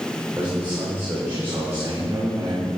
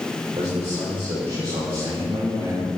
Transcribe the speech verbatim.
As the sun sets, she saw a sand in the land.